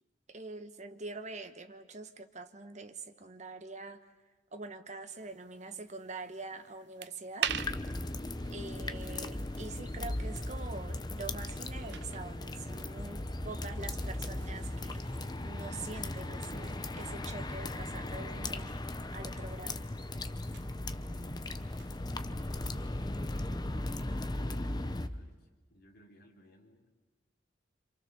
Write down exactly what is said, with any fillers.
El sentir de, de muchos que pasan de secundaria, o bueno, acá se denomina secundaria a universidad, y, y sí creo que es como lo más generalizado, que son muy pocas las personas que no sienten ese, ese choque de pasar de uno al otro grado. Correcto. Yo creo que es algo bien,